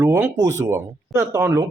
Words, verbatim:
หลวงปู่สวงเมื่อตอนหลวง